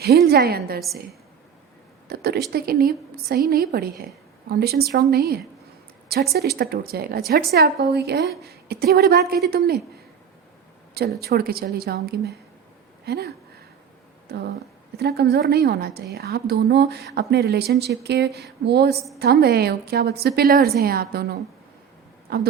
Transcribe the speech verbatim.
हिल जाए अंदर से, तब तो रिश्ते की नींव सही नहीं पड़ी है, फाउंडेशन स्ट्रांग नहीं है, झट से रिश्ता टूट जाएगा। झट से आप कहोगे कि इतनी बड़ी बात कही थी तुमने, चलो छोड़ के चली जाऊंगी मैं, है ना। तो इतना कमज़ोर नहीं होना चाहिए। आप दोनों अपने रिलेशनशिप के वो स्तंभ हैं, क्या बोलते हैं, पिलर्स हैं आप दोनों। आप